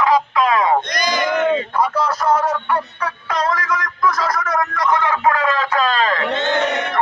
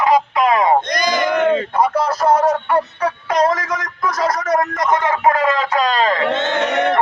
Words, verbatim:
ঢাকা শহরের প্রত্যেকটা অলিগলি প্রশাসনের নজর পড়ে রয়েছে।